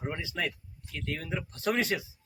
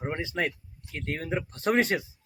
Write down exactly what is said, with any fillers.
फसवणीच नाहीत की देवेंद्र फसवणीसच